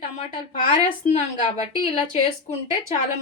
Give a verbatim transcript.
టమాటాలు పారేస్తున్నాం కాబట్టి ఇలా చేసుకుంటే చాలా